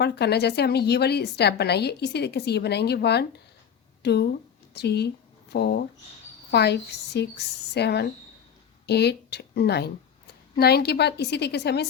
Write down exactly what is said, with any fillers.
पर करना। जैसे हमने ये वाली स्टेप बनाई है इसी तरीके से ये बनाएंगे। One two three four five six seven eight nine. Nine के बाद इसी तरीके से हमें